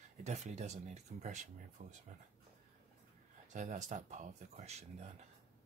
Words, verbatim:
It definitely doesn't need a compression reinforcement. So that's that part of the question done.